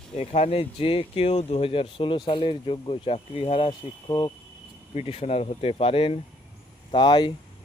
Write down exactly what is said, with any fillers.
এখানে যে কেউ দু হাজার ষোলো সালের যোগ্য চাকরিহারা শিক্ষক পিটিশনার হতে পারেন। তাই